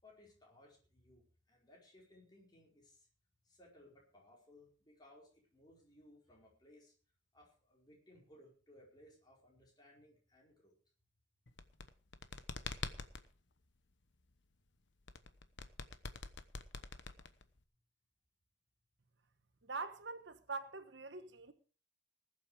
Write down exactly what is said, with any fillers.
but it touched you. And that shift in thinking is subtle but powerful because it moves you from a place of victimhood to a place of understanding and growth. That's when perspective really changes.